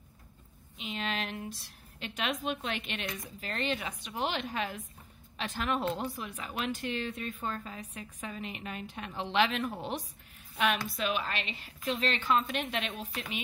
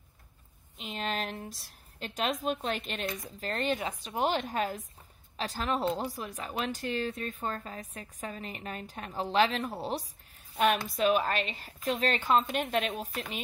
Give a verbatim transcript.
And it does look like it is very adjustable. It has a ton of holes. What is that? one, two, three, four, five, six, seven, eight, nine, ten, eleven holes. Um, so I feel very confident that it will fit me